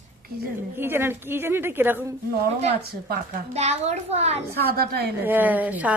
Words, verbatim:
কি জানি কি জানি এটা কিরকম নরম আছে পাকা সাদাটা এনে